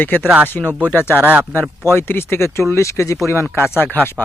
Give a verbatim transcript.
এক্ষেত্রে আশি নব্বইটা চারায় আপনার পঁয়ত্রিশ থেকে চল্লিশ কেজি পরিমাণ কাঁচা ঘাস পাবেন।